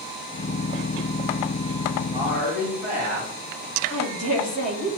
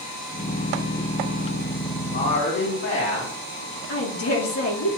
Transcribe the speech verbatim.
Hard and fast. I dare say you